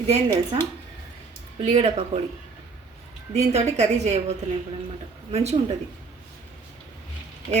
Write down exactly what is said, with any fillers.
ఇదేం తెలుసా, ఉల్లిగడ్డ పకోడీ. దీంతో కర్రీ చేయబోతున్నాయి ఇప్పుడు అనమాట. మంచిగా ఉంటుంది.